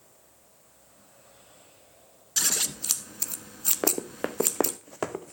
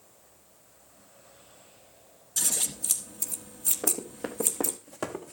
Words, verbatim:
(no speech)